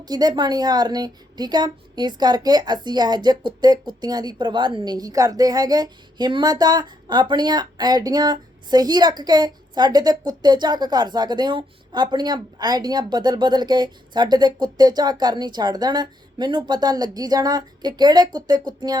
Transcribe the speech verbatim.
ਕਿਹਦੇ ਪਾਣੀ ਹਾਰਨੇ, ਠੀਕ ਆ। ਇਸ ਕਰਕੇ ਅਸੀਂ ਇਹੋ ਜਿਹੇ ਕੁੱਤੇ ਕੁੱਤਿਆਂ ਦੀ ਪਰਵਾਹ ਨਹੀਂ ਕਰਦੇ ਹੈਗੇ। ਹਿੰਮਤ ਆ ਆਪਣੀਆਂ ਆਈਡੀਆਂ ਸਹੀ ਰੱਖ ਕੇ ਸਾਡੇ ਤੇ ਕੁੱਤੇ ਝਾਕ ਕਰ ਸਕਦੇ ਹੋ, ਆਪਣੀਆਂ ਆਈਡੀਆਂ ਬਦਲ ਬਦਲ ਕੇ ਸਾਡੇ ਤੇ ਕੁੱਤੇ ਝਾਕ ਕਰਨੀ ਛੱਡ ਦੇਣ। ਮੈਨੂੰ ਪਤਾ ਲੱਗੀ ਜਾਣਾ ਕਿ ਕਿਹੜੇ ਕੁੱਤੇ ਕੁੱਤੀਆਂ